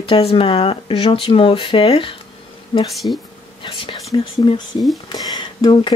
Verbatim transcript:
Taz m'a gentiment offert. Merci. Merci, merci, merci, merci. Donc